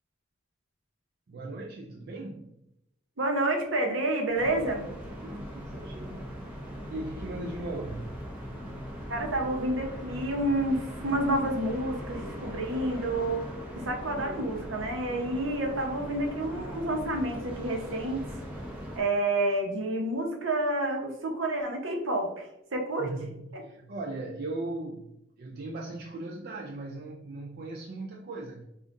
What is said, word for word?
Boa noite, tudo bem? Boa noite, Pedro. E aí, beleza? Tudo certinho. E aí, o que que manda de novo? Cara, tava ouvindo aqui uns, umas novas músicas, descobrindo. Você sabe que eu adoro música, né? E aí eu tava ouvindo aqui uns lançamentos aqui recentes é, de música sul-coreana, K-pop. Você curte? Uhum. Olha, eu eu tenho bastante curiosidade, mas não, não conheço muita coisa.